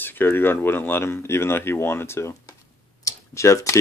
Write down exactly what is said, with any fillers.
Security guard wouldn't let him, even though he wanted to. Jeff T.